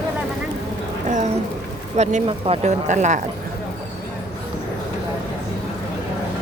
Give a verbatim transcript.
วันนี้มาขอเดินตลาด